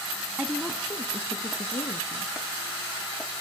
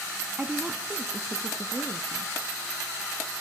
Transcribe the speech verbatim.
I do not think we should disagree with you.